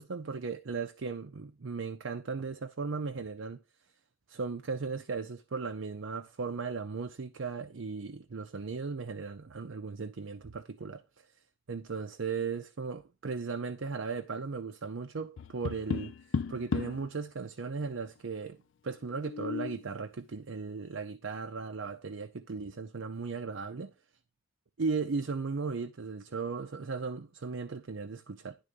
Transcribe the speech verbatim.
gustan porque las que m- me encantan de esa forma me generan, son canciones que a veces por la misma forma de la música y los sonidos me generan al- algún sentimiento en particular. Entonces, como precisamente Jarabe de Palo me gusta mucho por el, porque tiene muchas canciones en las que, pues primero que todo la guitarra que util- el- la guitarra, la batería que utilizan suena muy agradable y, y son muy movidas, de hecho, so- o sea, son, son muy entretenidas de escuchar.